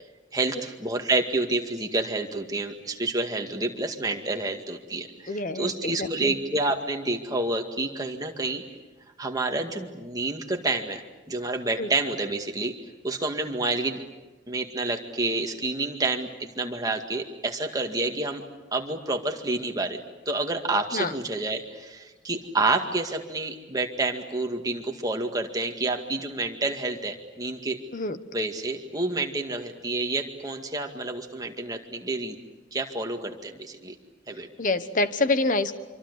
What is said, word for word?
Health बहुत type की होती है, फिजिकल हेल्थ होती है, स्पिरिचुअल हेल्थ होती है, प्लस मेंटल हेल्थ होती है। तो उस यस, चीज को एग्ज़ैक्टली। लेके आपने देखा होगा कि कहीं ना कहीं हमारा जो नींद का टाइम है, जो हमारा बेड हुँ, टाइम होता है बेसिकली, उसको हमने मोबाइल के में इतना लग के, स्क्रीनिंग टाइम इतना बढ़ा के ऐसा कर दिया है कि हम अब वो प्रॉपर ले नहीं पा रहे। तो अगर आपसे हाँ। पूछा जाए कि आप कैसे अपनी बेड टाइम को, रूटीन को फॉलो करते हैं कि आपकी जो मेंटल हेल्थ है नींद के हुँ। वजह से वो मेंटेन रहती है, या कौन से आप मतलब उसको मेंटेन रखने के लिए री- क्या फॉलो करते हैं basically habit? Yes, that's a very nice